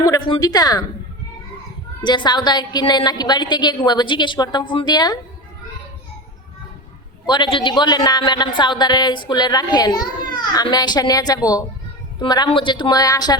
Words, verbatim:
মোরে ফোন দিতাম যে সাউদা কিনে নাকি বাড়িতে গিয়ে ঘুমাবো, জিজ্ঞেস করতাম ফোন দিয়া। পরে যদি বলে না ম্যাডাম সাউদারে স্কুলে রাখেন, আমি আয়সা নিয়ে যাব, তোমার আম্মু যে তোমার আসার